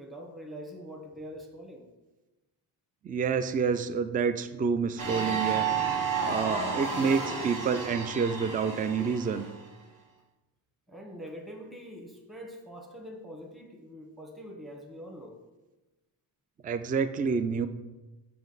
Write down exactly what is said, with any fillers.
without realizing what they are scrolling. Yes, yes, uh, that's doom scrolling. Yeah, uh, it makes people anxious without any reason. And negativity spreads faster than positivity, positivity as we all know. Exactly, new